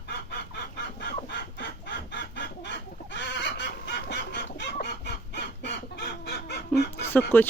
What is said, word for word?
Сокоч